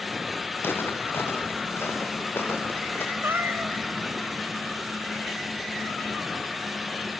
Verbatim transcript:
(no speech)